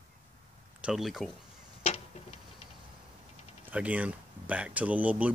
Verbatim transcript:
Totally cool. Again, back to the little blue